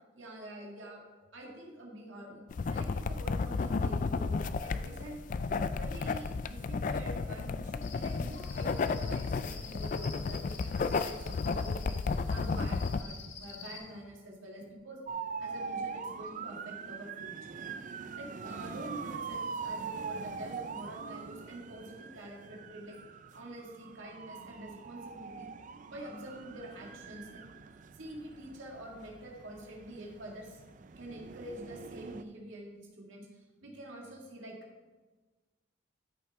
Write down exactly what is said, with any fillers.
Yeah, right, yeah. I think a Bihari. Like the word for the isn't very difficult, but you should like you know recognize it in the way that we translate something have bad, uh, bad manners as well as because as I mentioned, it's going to affect our future. Like uh, role models, as you told, that develop moral values and positive character trait like honesty, kindness, and responsibility by observing their actions. Like seeing a teacher or mentor constantly help others can encourage the same behavior in students. We can also see like